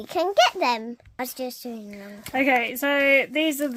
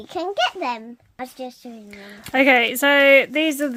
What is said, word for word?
You can get them. I was just doing them. Okay, so these are